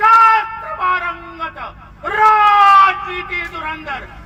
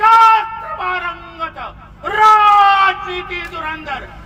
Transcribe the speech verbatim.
राष्ट्रवारंगत राजनीति दुरंदर